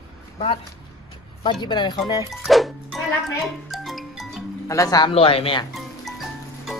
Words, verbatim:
บาทบาทยิบอะไรเขาแน่ได้รับไหมอันละสามร้อยแม่